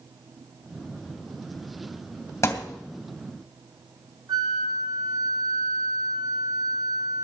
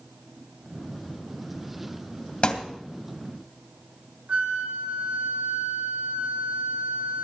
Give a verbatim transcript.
(no speech)